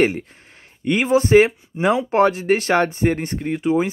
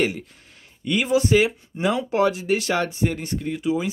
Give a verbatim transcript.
dele. E você não pode deixar de ser inscrito ou inscrito